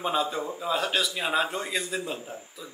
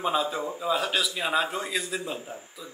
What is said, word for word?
बनाते हो तो ऐसा टेस्ट नहीं आना जो इस दिन बनता है। तो